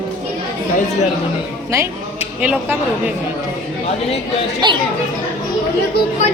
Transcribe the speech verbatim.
नाही हे लोक का बरोबर